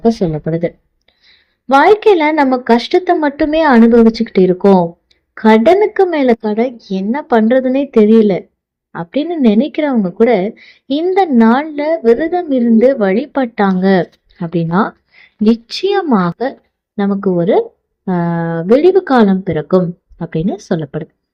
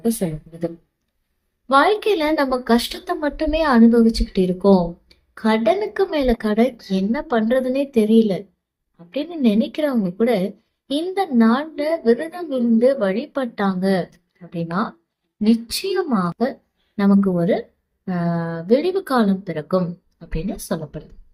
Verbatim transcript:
சொல்லப்படுது. வாழ்க்கையில நம்ம கஷ்டத்தை மட்டுமே அனுபவிச்சுக்கிட்டு இருக்கோம், கடனுக்கு மேல கடன், என்ன பண்றதுன்னே தெரியல அப்படின்னு நினைக்கிறவங்க கூட இந்த நாள்ல விரதம் இருந்து வழிபட்டாங்க அப்படின்னா நிச்சயமாக நமக்கு ஒரு ஆஹ் விழிவு காலம் பிறக்கும் அப்படின்னு சொல்லப்படுது.